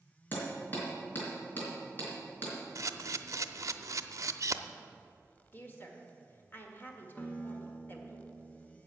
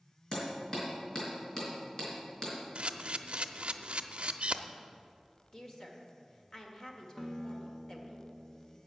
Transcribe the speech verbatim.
Dear sir, I am happy to inform you that we